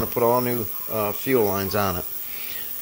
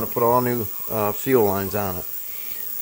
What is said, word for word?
to put all new uh, fuel lines on it.